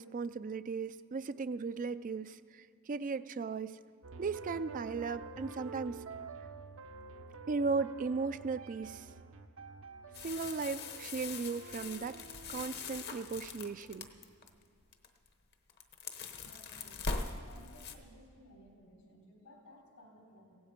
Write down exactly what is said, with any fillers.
responsibilities, visiting relatives, career choice. These can pile up and sometimes erode emotional peace. Single life shield you from that constant negotiation.